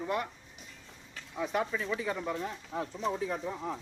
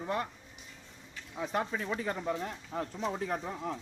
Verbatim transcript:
ரூபா ஸ்டார்ட் பண்ணி ஓட்டி காட்டுறோம் பாருங்கள். ஆ சும்மா ஓட்டி காட்டுறோம். ஆ